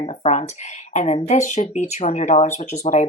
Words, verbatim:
in the front. And then this should be two hundred dollars, which is what I